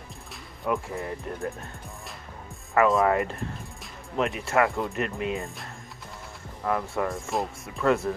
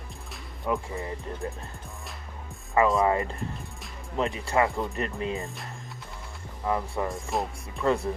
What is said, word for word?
Okay, I did it. I lied. Mighty Taco did me in. I'm sorry, folks. The president